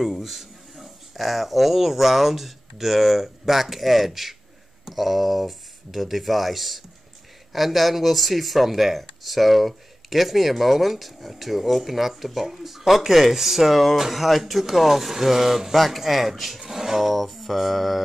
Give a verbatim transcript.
screws uh, all around the back edge of the device, and then we'll see from there. So give me a moment to open up the box. Okay, so I took off the back edge of uh,